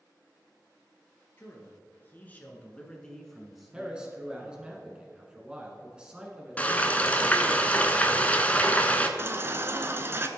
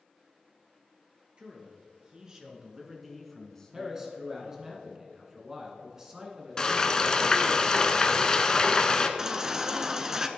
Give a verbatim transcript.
Truly, he shall deliver thee from the snare. Harris drew out his map again after a while, with the sight of it.